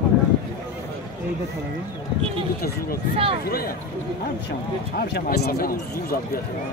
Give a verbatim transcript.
Eyde kalalım. Bir de zura. Zura ya. Hamşam. Hamşam. Mesafede uzun zat bir